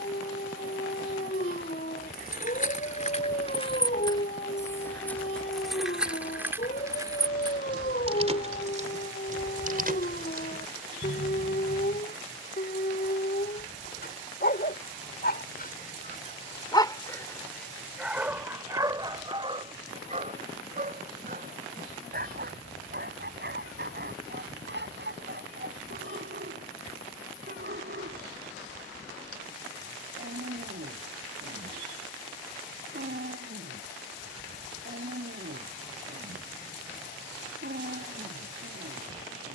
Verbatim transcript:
(no speech)